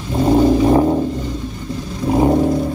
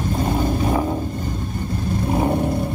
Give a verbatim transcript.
(no speech)